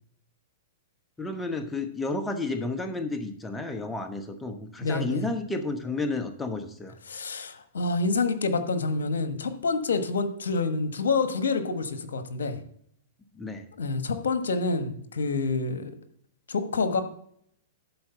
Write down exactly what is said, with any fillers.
그러면은 그 여러 가지 이제 명장면들이 있잖아요, 영화 안에서도. 가장 인상 네네. 깊게 본 장면은 어떤 거셨어요? 아, 인상 깊게 봤던 장면은 첫 번째, 두 번, 두, 저희는 두 번, 두 개를 꼽을 수 있을 것 같은데, 네. 네, 첫 번째는 그 조커가